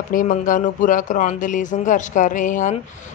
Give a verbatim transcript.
ਆਪਣੀ ਮੰਗਾਂ ਨੂੰ ਪੂਰਾ ਕਰਾਉਣ ਦੇ ਲਈ ਸੰਘਰਸ਼ ਕਰ ਰਹੇ ਹਨ।